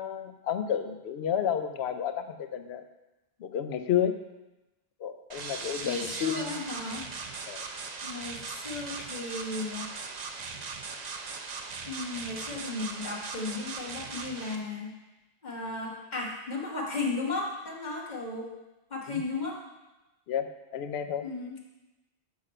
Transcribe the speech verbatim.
ấn tượng, kiểu nhớ lâu ngoài bộ Attack on Titan ra, bộ kiểu ngày xưa ấy. Nhưng mà kiểu ngày xưa hả? Ngày xưa thì ngày xưa thì mình đọc từ những cái đoạn như là uh, à nếu mà hoạt hình đúng không? Đang nói kiểu hoạt hình đúng không? Dạ, yeah, anime thôi. Ừ.